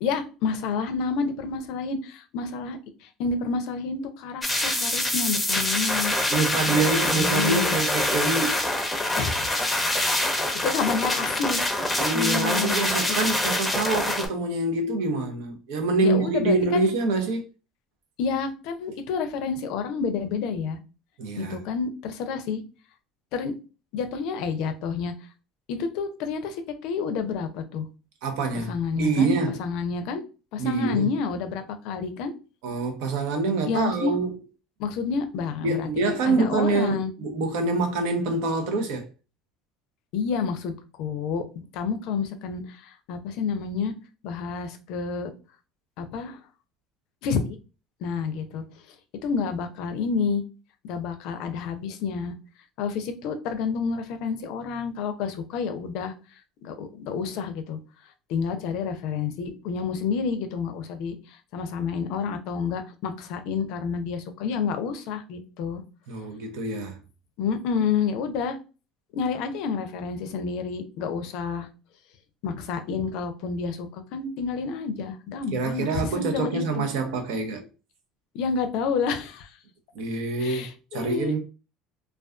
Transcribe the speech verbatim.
Ya, masalah nama dipermasalahin, masalah i yang dipermasalahin tuh karakter harusnya bukan nama. Muka dia nih, muka dia kayak Jokowi. Itu sama banget sih. Iya, tapi dia kan siapa tahu aku ketemunya yang gitu gimana. Ya mending Ya di udah di berarti kan Indonesia nggak sih? ya kan itu referensi orang beda-beda ya. Gitu Iya. kan terserah sih. Ter jatuhnya eh jatuhnya itu tuh ternyata si K K I udah berapa tuh Apanya? pasangannya kan Giginya? pasangannya kan Giginya? pasangannya udah berapa kali kan? Oh, pasangannya nggak Ya tahu. maksudnya maksudnya bah Dia berarti dia kan kan ada bukannya orang. bu bukannya makanin pentol terus ya? Iya maksudku, kamu kalau misalkan apa sih namanya bahas ke apa fisik, nah gitu, itu nggak bakal ini, nggak bakal ada habisnya. Kalau fisik tuh tergantung referensi orang. Kalau gak suka ya udah, nggak u- nggak usah gitu. Tinggal cari referensi punyamu sendiri gitu, nggak usah di sama-samain orang atau enggak maksain karena dia suka ya nggak usah gitu. Oh, gitu ya. Mm-mm, ya udah nyari aja yang referensi sendiri, nggak usah maksain kalaupun dia suka kan tinggalin aja, gampang Kira-kira aku sesimpel cocoknya itu. sama siapa kayak gak? Ya nggak tahu lah. Eh, cariin.